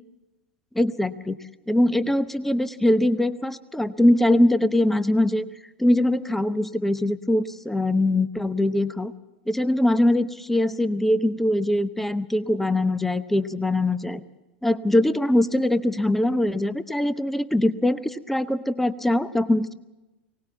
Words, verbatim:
Exactly. এবং এটা হচ্ছে কি বেশ হেলদি ব্রেকফাস্ট। তো আর তুমি চাইলে কিন্তু এটা দিয়ে মাঝে মাঝে, তুমি যেভাবে খাও বুঝতে পেরেছি যে ফ্রুটস টক দই দিয়ে খাও, এছাড়া কিন্তু মাঝে মাঝে চিয়া সিড দিয়ে কিন্তু এই যে প্যান কেকও বানানো যায়, কেকস বানানো যায়। আহ, যদি তোমার হোস্টেলে এটা একটু ঝামেলা হয়ে যাবে, চাইলে তুমি যদি একটু ডিফারেন্ট কিছু ট্রাই করতে পার চাও তখন